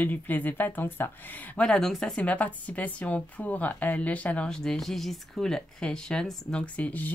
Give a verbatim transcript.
ne lui plaisait pas tant que ça. Voilà, donc ça c'est ma participation pour euh, le challenge de Gigi School Creations. Donc c'est